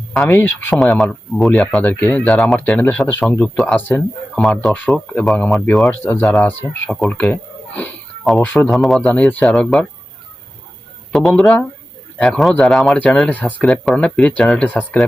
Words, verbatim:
আমি সবসময় আমার বলি আপনাদেরকে, যারা আমার চ্যানেলের সাথে সংযুক্ত আছেন, আমার দর্শক এবং আমার ভিউয়ার্স যারা আছেন, সকলকে অবশ্যই ধন্যবাদ জানিয়েছি আরও একবার। তো বন্ধুরা, এখনও যারা আমার চ্যানেলটি সাবস্ক্রাইব করেন না, প্লিজ চ্যানেলটি সাবস্ক্রাইব